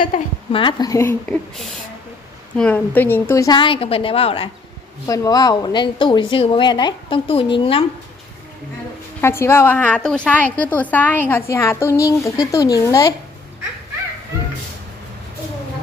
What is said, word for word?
ได้มาตัวนี้ตู้หญิงตู้ชายก็เป็นได้เปล่าแหละเป็นบอกว่าในตู้ชื่อมาแม่ได้ต้องตู้หญิงน้ำเขาชี้ว่าว่าหาตู้ชายคือตู้ชายเขาชี้หาตู้หญิงก็คือตู้หญิงเลย